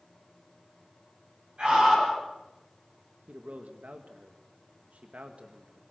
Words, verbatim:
Peter rose and bowed to her. She bowed to him.